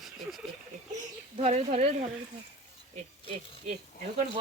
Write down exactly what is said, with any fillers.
ধরে ধরে ধরে এখন